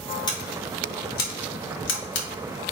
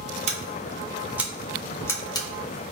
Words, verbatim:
(no speech)